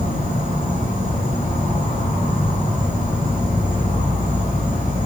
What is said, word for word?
(no speech)